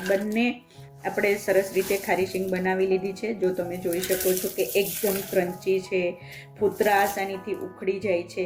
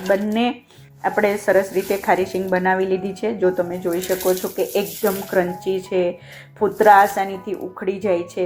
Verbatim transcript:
બંને આપણે સરસ રીતે ખારી શીંગ બનાવી લીધી છે. જો તમે જોઈ શકો છો કે એકદમ ક્રન્ચી છે, ફૂતરા આસાનીથી ઉખડી જાય છે.